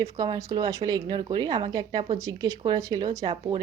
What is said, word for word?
কমেন্টসগুলো আসলে ইগনোর করি। আমাকে একটা আপু জিজ্ঞেস করেছিল যে আপু